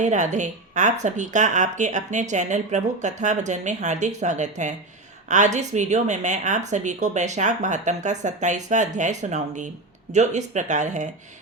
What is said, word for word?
राधे राधे। आप सभी का आपके अपने चैनल प्रभु कथा भजन में हार्दिक स्वागत है। आज इस वीडियो में मैं आप सभी को वैशाख महात्म का सत्ताईसवां अध्याय सुनाऊंगी, जो इस प्रकार है।